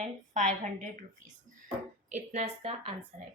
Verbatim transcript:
Five hundred rupees. इतना इसका answer है।